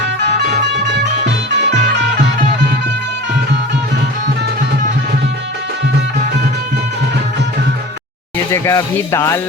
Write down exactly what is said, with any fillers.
ये जगह भी दाल